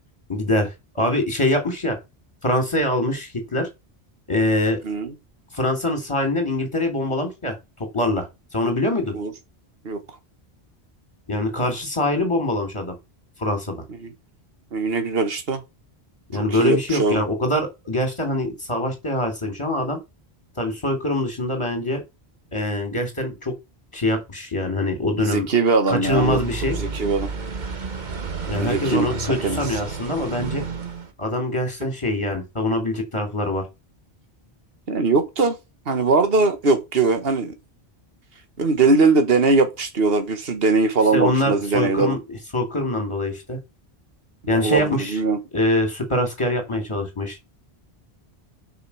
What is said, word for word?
Gider. Abi şey yapmış ya. Fransa'yı almış Hitler. Ee, Hı, Fransa'nın sahilinden İngiltere'yi bombalamış ya toplarla. Sen onu biliyor muydun? olur. Yok. Yani karşı sahili bombalamış adam Fransa'dan. Hı, hı. Yine güzel işte. Yani Çok iyi böyle bir şey yapmış yok ya. abi. O kadar gerçekten hani savaş dehasıymış ama adam tabii soykırım dışında bence e, gerçekten çok şey yapmış yani hani o dönem Zeki bir adam ya abi. kaçınılmaz bir Çok şey. zeki bir adam. Yani herkes Zeki bir onu insan kötü sanıyor kendisi. aslında ama bence adam gerçekten şey yani savunabilecek tarafları var. Yani yok da hani var da yok gibi. Hani benim deli deli de deney yapmış diyorlar. Bir sürü deneyi falan İşte varmış onlar Nazi deneyleri. soykırım, soykırımdan dolayı işte. Yani şey Olabilir yapmış bilmiyorum. e, süper asker yapmaya çalışmış.